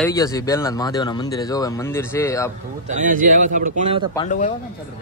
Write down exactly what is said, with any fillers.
આવી ગયા છે બેલનાથ મહાદેવના મંદિરે. જો મંદિર છે આ. અહીંયા જે આવ્યા હતા આપણે કોણ આવ્યા હતા? પાંડવો આવ્યા હતા ને.